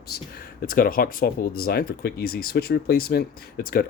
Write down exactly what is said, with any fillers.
It's got a hot swappable design for quick, easy switch replacement. It's got